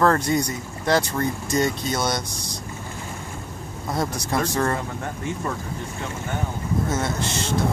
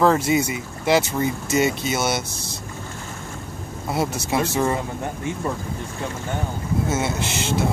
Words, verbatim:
Bird's easy. That's ridiculous. I hope this comes through. Coming that, these birds are just coming down. Look at that stuff.